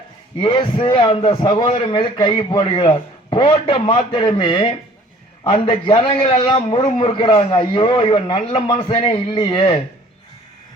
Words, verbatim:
இயேசு அந்த சகோதரன் மீது கை போடுகிறார். போட்ட மாத்திரமே அந்த ஜனங்கள் எல்லாம் முறுமுறுக்கிறாங்க, ஐயோ இவன் நல்ல மனுஷனே இல்லையே,